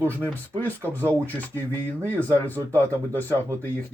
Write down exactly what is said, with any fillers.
послужним списком за участі війни, за результатами досягнути їхніх